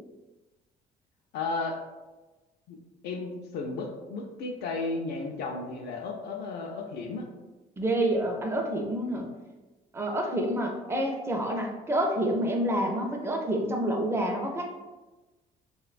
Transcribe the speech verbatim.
Ờ, em thường bứt bứt cái cây nhà em trồng thì là ớt ớt ờ, ớt hiểm á. Ghê vậy anh, ớt hiểm luôn hả? Ờ, ớt hiểm mà ê cho hỏi nè, cái ớt hiểm mà em làm á với cái ớt hiểm trong lẩu gà nó có khác